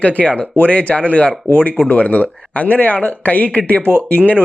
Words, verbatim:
ഒക്കെയാണ് ഒരേ ചാനലുകാർ ഓടിക്കൊണ്ടുവരുന്നത്. അങ്ങനെയാണ് കൈ കിട്ടിയപ്പോൾ ഇങ്ങനെ